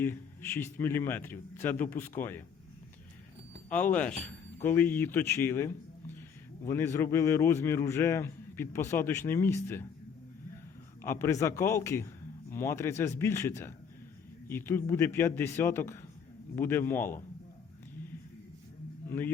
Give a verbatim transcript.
шість міліметрів. Це допускає. Але ж, коли її точили, вони зробили розмір уже під посадочне місце. А при закалці матриця збільшиться. І тут буде п'ять десяток, буде мало. Ну,